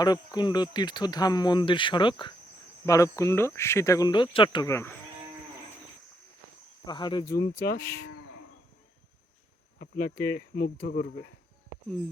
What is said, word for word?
বারবকুণ্ড তীর্থধাম মন্দির সড়ক, বারবকুণ্ড সীতাকুণ্ড চট্টগ্রাম। পাহাড়ে জুম চাষ আপনাকে মুগ্ধ করবে।